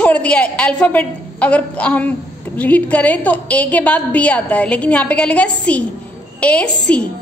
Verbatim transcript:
छोड़ दिया है। अल्फाबेट अगर हम रीड करें तो ए के बाद बी आता है, लेकिन यहाँ पे क्या लिखा है सी, ए सी।